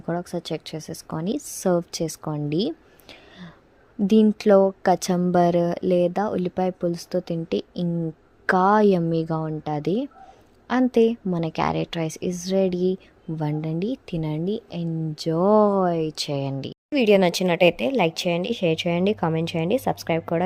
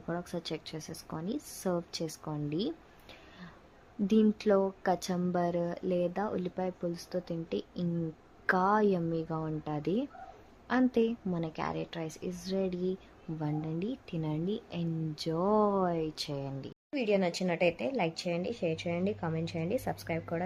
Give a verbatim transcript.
కూడా ఒకసారి చెక్ చేసేసుకొని సర్వ్ చేసుకోండి. దీంట్లో కచంబర్ లేదా ఉల్లిపాయ పులుసుతో తింటే ఇంకా యమ్మీగా ఉంటుంది. అంతే, మన క్యారెట్ రైస్ ఈజ్ రెడీ. వండండి, తినండి, ఎంజాయ్ చేయండి. వీడియో నచ్చినట్టయితే లైక్ చేయండి, షేర్ చేయండి, కామెంట్ చేయండి, సబ్స్క్రైబ్ కూడా